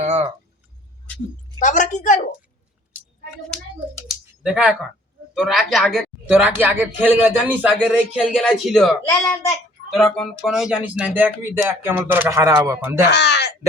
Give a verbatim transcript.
তারপরে কি করবো দেখা এখন তোরা কি আগে তোরা কি আগে খেল গেলা জানিস আগের এই খেল গেলাই ছিল তোরা কোন কোনই জানিস না দেখবি দেখ কেমন তোরা হারাবো এখন দেখ